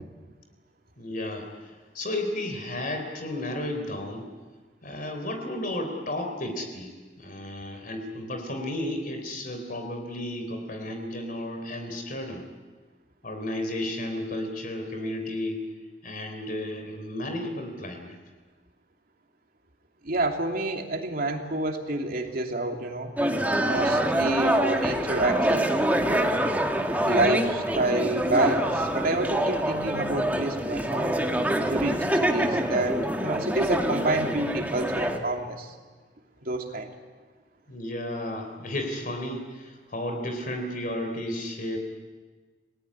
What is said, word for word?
Yeah. So if we had to narrow it down, uh, what would our top picks be? Uh, and but for me, it's uh, probably Copenhagen or Amsterdam. Organization, culture, community, and uh, manageable climate. Yeah, for me, I think Vancouver still edges out, you know. The city, nature activities, lifestyle balance. But I also keep thinking about Brisbane, big cities that, you know, cities that combine beauty, culture, and calmness. Those kind. Yeah, it's funny how different priorities shape